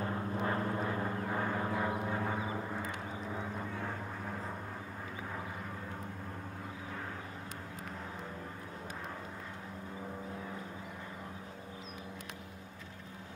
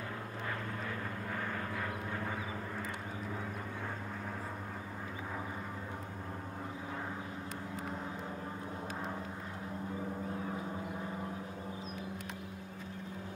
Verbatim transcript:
(no speech)